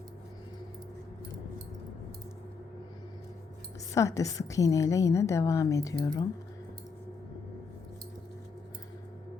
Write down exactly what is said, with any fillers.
Sahte sık iğne ile yine devam ediyorum.